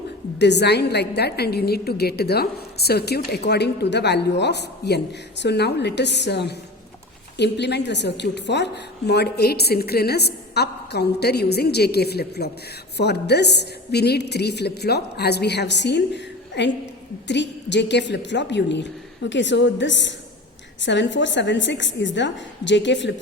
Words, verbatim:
design like that, and you need to get the circuit according to the value of n. So now let us uh, implement the circuit for mod eight synchronous up counter using J K flip-flop. For this we need three flip-flop as we have seen, and three J K flip-flop you need. Okay, so this seven four seven six is the J K flip-flop.